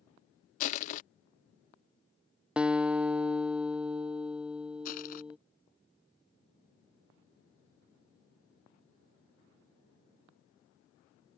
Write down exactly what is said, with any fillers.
(no speech)